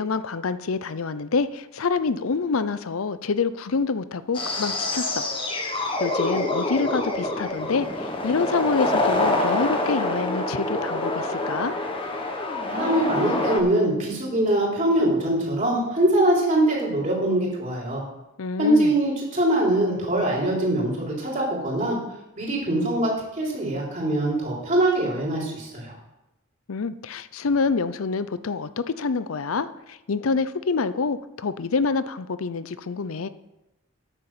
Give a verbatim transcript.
유명한 관광지에 다녀왔는데 사람이 너무 많아서 제대로 구경도 못하고 금방 지쳤어. 요즘 어디를 가도 비슷하던데 이런 상황에서도 여유롭게 여행을 즐길 방법이 있을까? 사람이 많을 때는 비수기나 평일 오전처럼 한산한 시간대를 노려보는 게 좋아요. 음, 현지인이 추천하는 덜 알려진 명소를 찾아보거나 미리 동선과 티켓을 예약하면 더 편하게 여행할 수 있어요. 음, 숨은 명소는 보통 어떻게 찾는 거야? 인터넷 후기 말고 더 믿을 만한 방법이 있는지 궁금해.